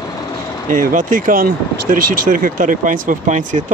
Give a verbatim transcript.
Watykan, czterdzieści cztery hektary, państwo w państwie.